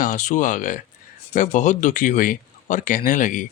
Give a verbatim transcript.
आंसू आ गए। वह बहुत दुखी हुई और कहने लगी,